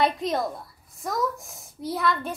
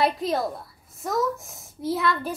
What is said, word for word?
by Crayola. So we have this